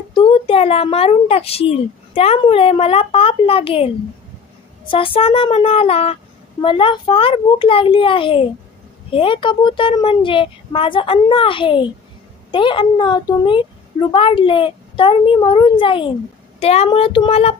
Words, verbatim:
तू त्याला मारून टाकशील, त्यामुळे मला पाप लागेल. ससाना म्हणाला, मला फार भूक लागली आहे. हे कबूतर म्हणजे माझं अन्न आहे. ते अन्न तुम्ही लुबाडले तर मी मरून जाईन. त्यामुळे तुम्हाला